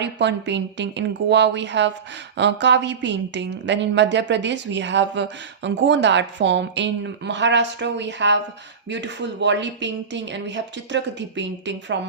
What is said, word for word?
Point painting. In Goa we have uh, Kavi painting. Then in Madhya Pradesh we have uh, Gond art form. In Maharashtra we have beautiful Warli painting, and we have Chitrakathi painting from